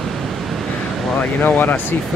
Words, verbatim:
Well, you know what? I see food.